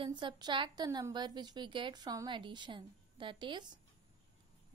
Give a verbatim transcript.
Then subtract the number which we get from addition, that is